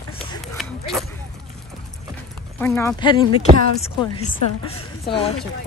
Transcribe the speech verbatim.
We're not petting the cows close, so it's an electric